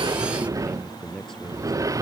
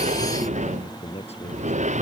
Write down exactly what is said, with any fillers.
The next one is